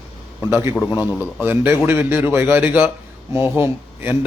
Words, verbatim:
ഉണ്ടാക്കി കൊടുക്കണമെന്നുള്ളത്. അതെൻ്റെ കൂടി വലിയൊരു വൈകാരിക മോഹവും എൻ്റെ